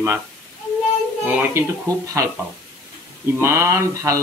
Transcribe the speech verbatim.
মাছ মই কিন্তু খুব ভাল পাওঁ, ইমান ভাল